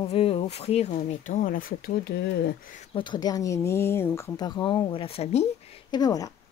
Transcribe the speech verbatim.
On veut offrir, mettons, la photo de votre dernier-né aux grands-parents ou à la famille, et ben voilà,